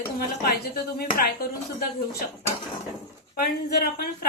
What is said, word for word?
तुम्हाला पाहिजे तर तुम्ही फ्राय करून सुद्धा घेऊ शकता. पण जर आपण